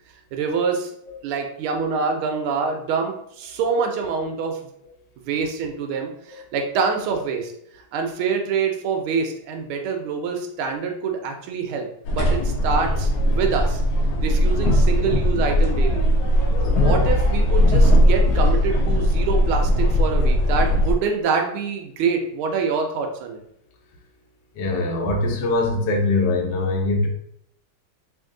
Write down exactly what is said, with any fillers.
Rivers like Yamuna, Ganga dump so much amount of waste into them, like tons of waste. And fair trade for waste and better global standard could actually help. But it starts with us refusing single use item daily. What if we could just get committed to zero plastic for a week? That wouldn't that be great? What are your thoughts on it? Yeah, yeah, what is was exactly right now? I need